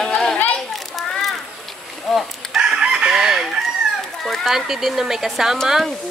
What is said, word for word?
Oh. Importante din na may kasamang